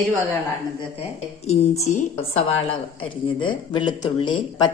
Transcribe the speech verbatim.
വകകളാണ് ഇതൊക്കെ. ഇഞ്ചി, സവാള അരിഞ്ഞത്, വെളുത്തുള്ളി,